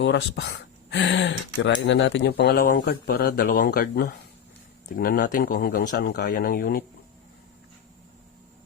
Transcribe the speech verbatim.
Oras pa. Tirain na natin yung pangalawang card para dalawang card na. Tignan natin kung hanggang saan kaya ng unit.